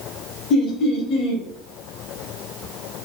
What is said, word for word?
(no speech)